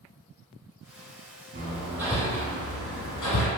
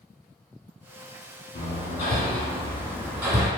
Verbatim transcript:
(no speech)